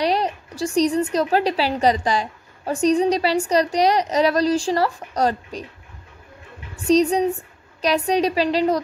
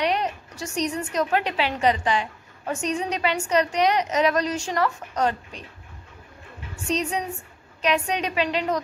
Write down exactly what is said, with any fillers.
जो सीजन्स के ऊपर डिपेंड करता है, और सीज़न डिपेंड्स करते हैं रेवोल्यूशन ऑफ अर्थ पे। सीजन्स कैसे डिपेंडेंट होते